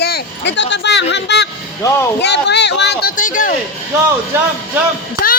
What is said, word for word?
Okay, dito ka bang hambak. Go. Okay, buhay. One, two, three, go. Go, jump, jump. Jump.